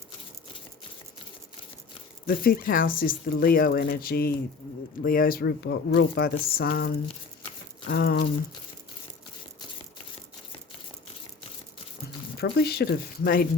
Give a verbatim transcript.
The fifth house is the Leo energy. Leo's ruled by the sun. Um, probably should have made